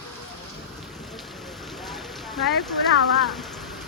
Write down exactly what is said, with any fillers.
भाई पूरा हवा